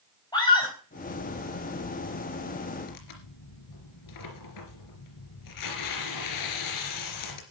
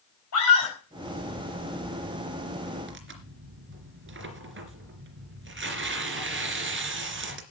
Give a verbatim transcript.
(no speech)